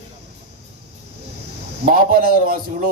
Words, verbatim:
ಮಹಾಪನಗರ ವಾಸಿಗಳು